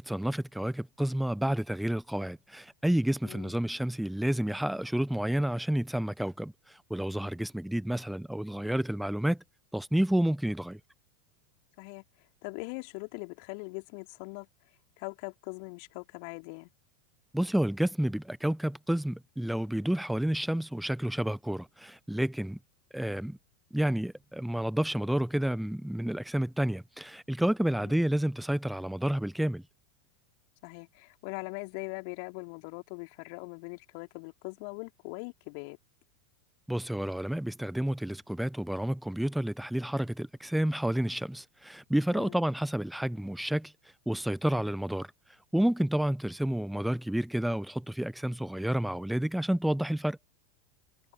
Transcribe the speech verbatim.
صنفت كواكب قزمة بعد تغيير القواعد. أي جسم في النظام الشمسي لازم يحقق شروط معينة عشان يتسمى كوكب، ولو ظهر جسم جديد مثلا أو اتغيرت المعلومات تصنيفه ممكن يتغير. صحيح. طب إيه هي الشروط اللي بتخلّي الجسم يتصنّف كوكب قزمي مش كوكب عادي يعني؟ بصي، هو الجسم بيبقى كوكب قزم لو بيدور حوالين الشمس وشكله شبه كورة، لكن آم، يعني ما نضفش مداره كده من الأجسام التانية. الكواكب العادية لازم تسيطر على مدارها بالكامل. صحيح. والعلماء إزاي بقى بيراقبوا المدارات وبيفرّقوا ما بين الكواكب القزمة والكويكبات؟ بص، هو العلماء بيستخدموا تلسكوبات وبرامج كمبيوتر لتحليل حركة الأجسام حوالين الشمس. بيفرقوا طبعا حسب الحجم والشكل والسيطرة على المدار. وممكن طبعا ترسموا مدار كبير كده وتحطوا فيه أجسام صغيرة مع أولادك عشان توضحي الفرق.